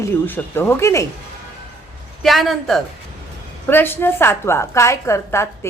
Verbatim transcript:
लिहू शकतो, हो की नाही. त्यानंतर प्रश्न सातवा, काय करतात ते